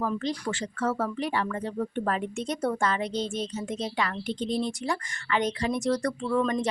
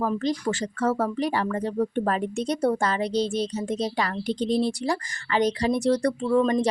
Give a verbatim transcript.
Complete, প্রসাদ খাওয়া complete. আমরা যাবো একটু বাড়ির দিকে। তো তার আগে এই যে এখান থেকে একটা আংটি কিনে নিয়েছিলাম। আর এখানে যেহেতু পুরো মানে